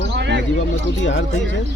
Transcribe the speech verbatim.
નજીવામાં તો હાર થઈ છે.